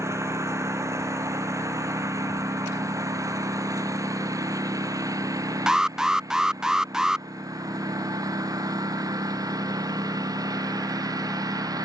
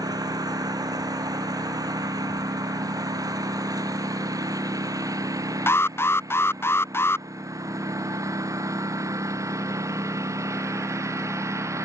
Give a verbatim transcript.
(no speech)